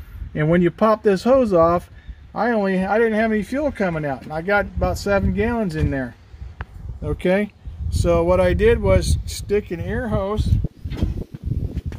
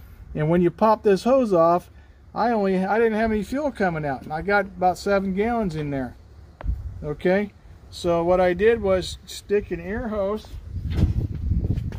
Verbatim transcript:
And when you pop this hose off, I only I didn't have any fuel coming out, and I got about seven gallons in there. Okay, so what I did was stick an air hose